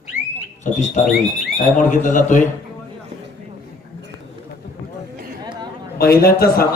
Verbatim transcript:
Satish तारवे time out घेतला जातोय. महिलांचा सामना